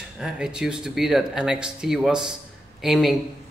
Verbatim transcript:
It used to be that N X T was aiming